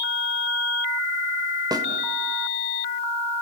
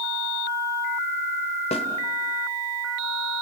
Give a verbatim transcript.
(no speech)